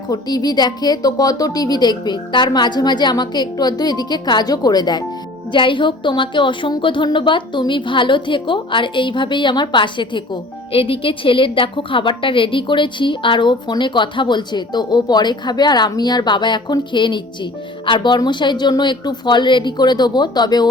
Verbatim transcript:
TV দেখে তো কত টিভি দেখবে, তার মাঝে মাঝে আমাকে একটু আধটু এদিকে কাজও করে দেয়। যাই হোক, তোমাকে অসংখ্য ধন্যবাদ, তুমি ভালো থেকো আর এইভাবেই আমার পাশে থেকো। এদিকে ছেলের দেখো খাবারটা রেডি করেছি আর ও ফোনে কথা বলছে, তো ও পরে খাবে আর আমি আর বাবা এখন খেয়ে নিচ্ছি। আর বর্মশাইয়ের জন্য একটু ফল রেডি করে দেবো, তবে ও